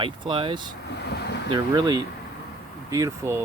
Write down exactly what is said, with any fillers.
white flies. They're really beautiful.